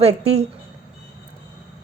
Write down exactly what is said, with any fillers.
व्यक्ति